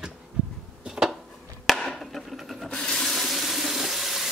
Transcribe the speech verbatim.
(no speech)